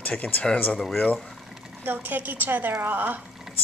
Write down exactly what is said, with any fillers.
Taking turns on the wheel? They'll kick each other off.